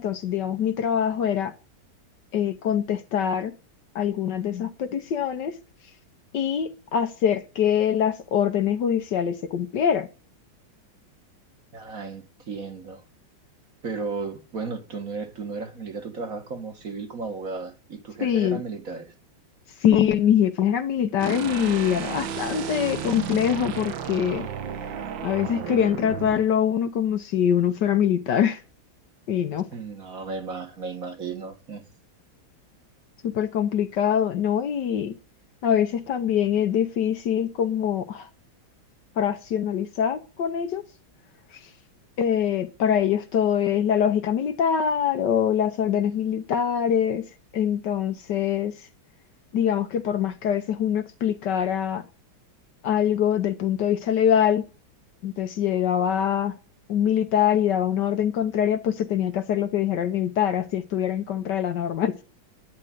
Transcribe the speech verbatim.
Entonces, digamos, mi trabajo era eh, contestar algunas de esas peticiones y hacer que las órdenes judiciales se cumplieran. Ah, entiendo. Pero bueno, tú no eres, tú no eras militar, tú trabajabas como civil, como abogada, y tus jefes eran Sí, militares. sí, mis jefes eran militares y era bastante complejo porque a veces querían tratarlo a uno como si uno fuera militar y no, No, me, ima- me imagino. Mm. súper complicado, ¿no? Y a veces también es difícil como racionalizar con ellos. Eh, para ellos todo es la lógica militar o las órdenes militares. Entonces, digamos que por más que a veces uno explicara algo del punto de vista legal, entonces si llegaba un militar y daba una orden contraria, pues se tenía que hacer lo que dijera el militar, así estuviera en contra de la norma.